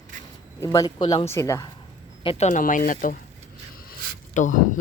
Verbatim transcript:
ibalik ko lang sila. Ito naman na to. To.